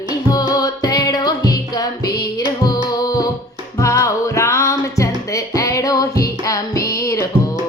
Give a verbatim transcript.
हो तहिड़ो ही गंभीर हो, भाऊ रामचंद अहिड़ो ही अमीर हो।